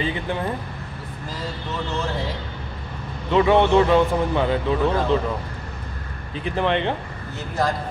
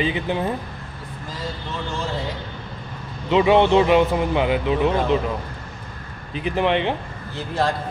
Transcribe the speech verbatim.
ये कितने में है? इसमें दो डोर है, दो ड्रॉ दो ड्रॉ समझ में आ रहा है, दो डोर और दो ड्रॉ। ये कितने में आएगा? ये भी आठ